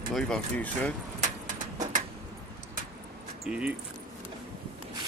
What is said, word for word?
No i ważniejsze. I